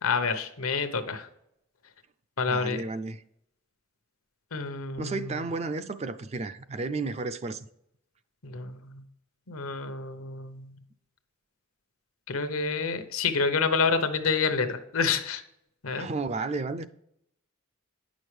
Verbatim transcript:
A ver, me toca. Palabra. Vale, vale. No soy tan mm, buena en esto, pero pues mira, haré mi mejor esfuerzo. no. Mm, creo que. Sí, creo que una palabra también debería ir en letra. A ver. Oh, vale, vale.